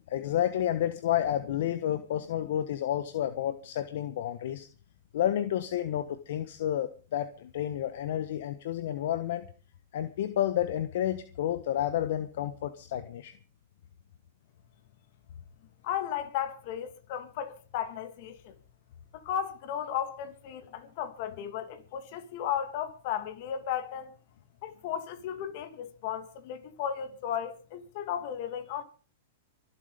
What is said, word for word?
Exactly, and that's why I believe uh, personal growth is also about settling boundaries, learning to say no to things uh, that drain your energy, and choosing environment and people that encourage growth rather than comfort stagnation. I like that phrase, comfort stagnation, because growth often feels uncomfortable. It pushes you out of familiar patterns and forces you to take responsibility for your choice instead of living on